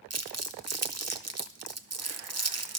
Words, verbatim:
(no speech)